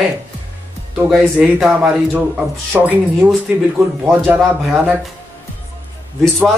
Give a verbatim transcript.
तो गाइस यही था हमारी जो अब शॉकिंग न्यूज थी, बिल्कुल बहुत ज्यादा भयानक। विश्वास